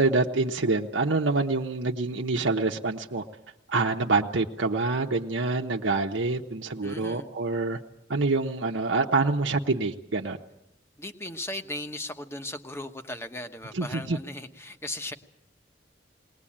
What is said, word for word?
That incident, ano naman yung naging initial response mo? Ah, na-bad trip ka ba ganyan, nagalit dun sa guro Mm. or ano yung ano, ah, paano mo siya tinake gano'n? Deep inside naiinis ako dun sa guro ko talaga 'di ba, parang ano, eh, kasi siya